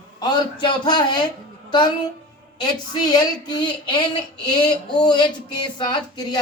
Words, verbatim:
और चौथा है तनु एच सी एल की एन ए ओ एच के साथ क्रिया